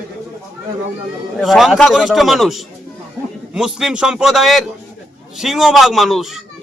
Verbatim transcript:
সংখ্যাগরিষ্ঠ মানুষ, মুসলিম সম্প্রদায়ের সিংহভাগ মানুষ